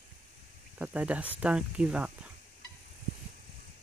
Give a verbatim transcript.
but they just don't give up.